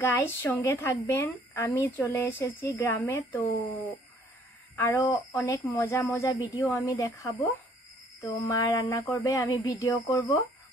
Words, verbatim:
Guys সঙ্গে থাকবেন। আমি চলে এসেছি গ্রামে, তো আরও অনেক মজা মজা ভিডিও আমি দেখাবো। তো মা রান্না করবে, আমি ভিডিও করব।